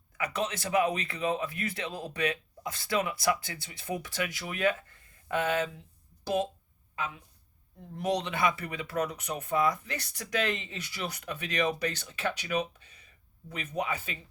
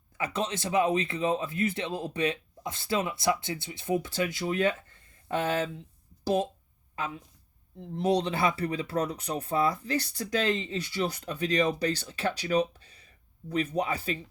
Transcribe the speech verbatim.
I got this about a week ago. I've used it a little bit. I've still not tapped into its full potential yet. Um, but I'm more than happy with the product so far. This today is just a video basically catching up with what I think